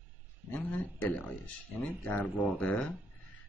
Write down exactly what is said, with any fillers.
منهای ال آیش، یعنی در واقع